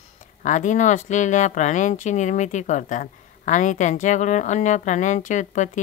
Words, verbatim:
आधीन असलेल्या प्राण्यांची निर्मिती करतात आणि त्यांच्याकडून अन्य प्राण्यांची उत्पत्ती